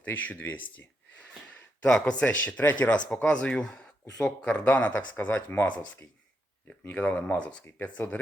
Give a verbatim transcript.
тисячу двісті. Так, оце ще третій раз показую. Кусок кардана, так сказати, мазовський. Як мені казали, мазовський. п'ятсот гривень.